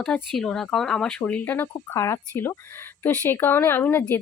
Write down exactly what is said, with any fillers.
কথা ছিল না, কারণ আমার শরীরটা না খুব খারাপ ছিল। তো সে কারণে আমি না যেতে